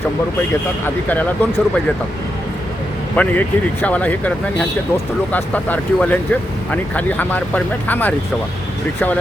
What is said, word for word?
शंभर रुपये घेतात, अधिकाऱ्याला दोनशे रुपये घेतात. पण एकही रिक्षावाला हे करत नाही. ह्यांचे दोस्त लोक असतात आर टी ओवाल्यांचे आणि खाली हमार परमिट हमार रिक्षावा रिक्षावाला